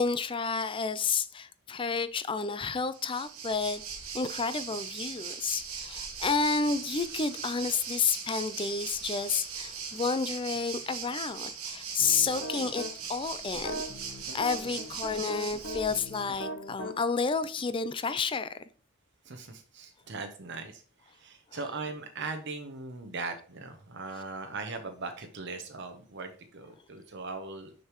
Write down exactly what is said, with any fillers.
Sintra is perched on a hilltop with incredible views, and you could honestly spend days just wandering around, soaking it all in. Every corner feels like um, a little hidden treasure. That's nice. So I'm adding that, you know, uh, I have a bucket list of where to go to. So I will